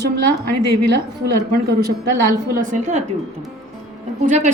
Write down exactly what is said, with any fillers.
पंचमला आणि देवीला फूल अर्पण करू शकता. लाल फूल असेल तर अतिउत्तम. तर पूजा कशी